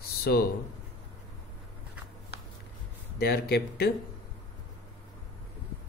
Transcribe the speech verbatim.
So they are kept